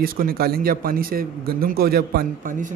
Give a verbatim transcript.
इसको निकालेंगे आप पानी से, गंदम को जब पानी पानी से